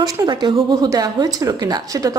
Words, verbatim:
প্রশ্নটাকে হুবহু দেওয়া হয়েছিল কিনা সেটা